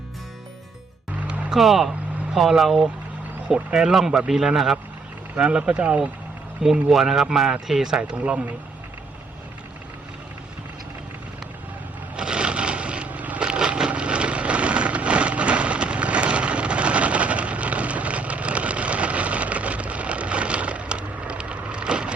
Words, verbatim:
ก็พอเราขุดได้ร่องแบบนี้แล้วนะครับแล้วเราก็จะเอามูลวัวนะครับมาเทใส่ตรงร่องนี้